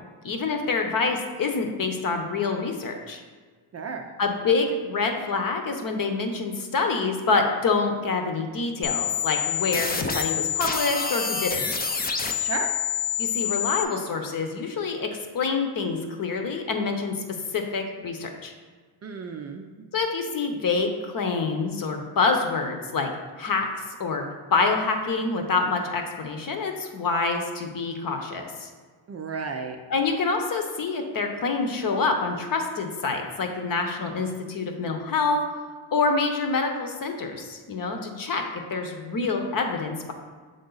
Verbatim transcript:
even if their advice isn't based on real research. Sure. A big red flag is when they mention studies but don't give any details, like where the study was published or who did it. Sure. You see, reliable sources usually explain things clearly and mention specific research. Mm. So if you see vague claims or buzzwords like hacks or biohacking without much explanation, it's wise to be cautious. Right. And you can also see if their claims show up on trusted sites like the National Institute of Mental Health or major medical centers, you know, to check if there's real evidence behind.